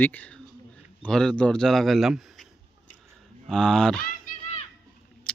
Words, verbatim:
ঘরের দরজা লাগাইলাম আর